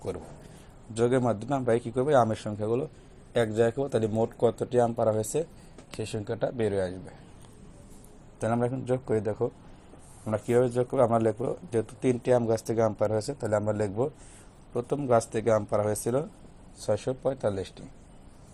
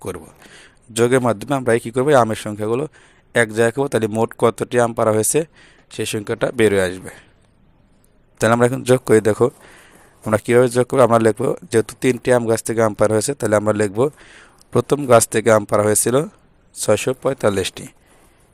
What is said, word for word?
করব। যোগের মাধ্যমে আমরা কী করবো, আমের সংখ্যাগুলো এক জায়গায় করবো, তাহলে মোট কতটি আম পাড়া হয়েছে সেই সংখ্যাটা বের হয়ে আসবে। তাহলে আমরা এখন যোগ করি। দেখো আমরা কীভাবে যোগ করবো, আমরা লিখবো যেহেতু তিনটি আম গাছ থেকে আম পাড়া হয়েছে, তাহলে আমরা লিখবো প্রথম গাছ থেকে আম পাড়া হয়েছিল ছয়শো পঁয়তাল্লিশটি,